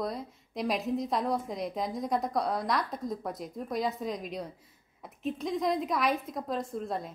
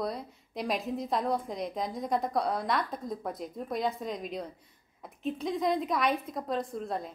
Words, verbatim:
पळय ते मेडिसीन तरी चालू आसलेले तांचे ताका आतां नाच ताका दुखपाचें तुवें पळयलें आसतलें विडियोन आतां कितले दिसांनी तिका आयज तिका परत सुरू जालें